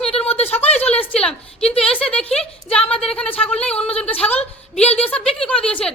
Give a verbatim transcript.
মিনিটের মধ্যে সকালে চলে এসেছিলাম, কিন্তু এসে দেখি যে আমাদের এখানে ছাগল নেই, অন্যজনকে ছাগল বিএল দিয়ে সব বিক্রি করে দিয়েছেন।